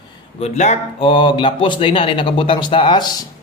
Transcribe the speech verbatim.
Good luck o glapos day na ni nakabutang sa taas.